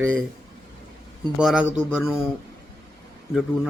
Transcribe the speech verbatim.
ਬਾਰਾਂ ਅਕਤੂਬਰ ਨੂੰ ਜੋ ਟੂਰਨਾਮੈਂਟ